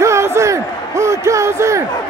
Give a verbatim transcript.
Cousin! Oh, cousin!